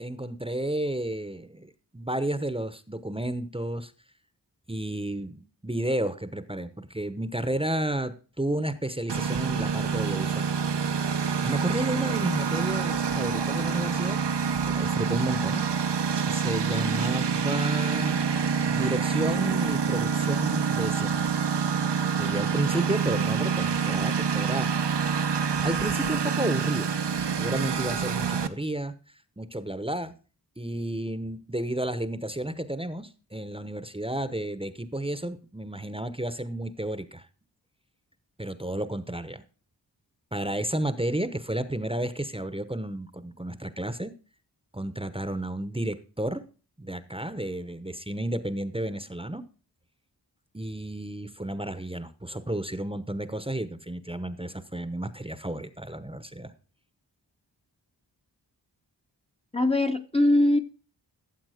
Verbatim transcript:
encontré varios de los documentos y videos que preparé, porque mi carrera tuvo una especialización en la parte de audiovisual. Me ocurrió de una de mis materias favoritas de la universidad, que la disfruté un montón. Se llamaba Dirección y Producción de Escena. Que yo al principio, pero el nombre pensaba que era al principio un poco aburrido. Seguramente iba a ser mucha teoría, mucho bla bla. Y debido a las limitaciones que tenemos en la universidad de, de equipos y eso, me imaginaba que iba a ser muy teórica. Pero todo lo contrario. Para esa materia, que fue la primera vez que se abrió con, con, con nuestra clase, contrataron a un director de acá, de, de, de cine independiente venezolano, y fue una maravilla. Nos puso a producir un montón de cosas y definitivamente esa fue mi materia favorita de la universidad. A ver, mm,